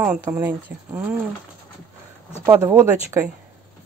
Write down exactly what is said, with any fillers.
Вон там, гляньте. М-м, с подводочкой.